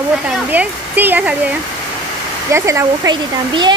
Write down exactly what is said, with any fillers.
también. Sí, ya salió ya. Ya se lavó Heidi también.